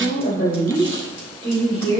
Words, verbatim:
Believe, do you hear?